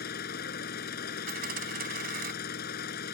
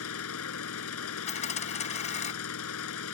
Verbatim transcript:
(no speech)